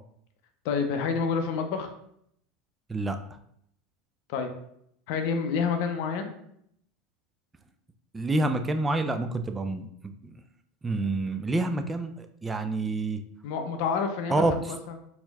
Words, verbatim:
طيب الحاجة دي موجودة في المطبخ؟ لا. طيب الحاجة دي ليها مكان معين؟ ليها مكان معين؟ لا، ممكن تبقى م... م... ليها مكان يعني. م- متعارف ان هي اه مثلا بتس... مثلا